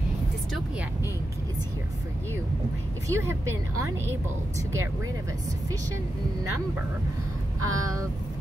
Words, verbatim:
Dystopia Incorporated is here for you. If you have been unable to get rid of a sufficient number of